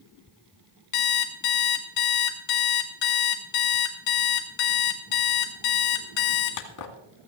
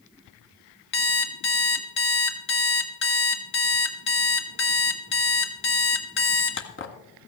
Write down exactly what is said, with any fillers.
(no speech)